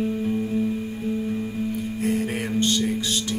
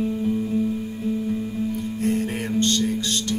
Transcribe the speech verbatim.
at M sixteen.